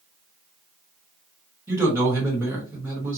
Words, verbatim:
You don't know him in America, mademoiselle?